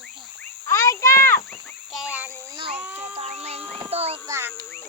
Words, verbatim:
Oiga, que la noche tormentosa